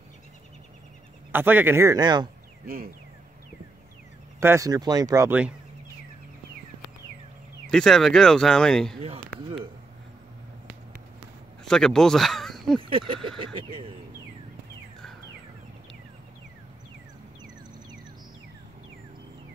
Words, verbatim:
I think I can hear it now. Mm. Passenger plane probably. He's having a good old time, ain't he? Yeah, good. It's like a bullseye.